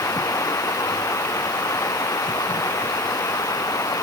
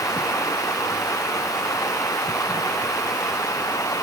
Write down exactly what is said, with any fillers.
(no speech)